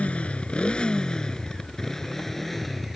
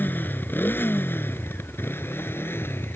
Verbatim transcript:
(no speech)